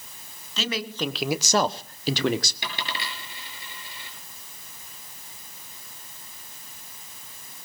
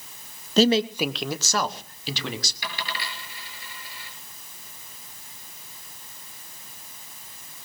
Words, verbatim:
They make thinking itself into an experience.